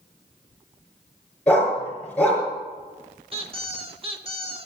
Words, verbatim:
(no speech)